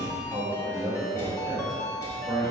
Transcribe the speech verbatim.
how another quartet sprang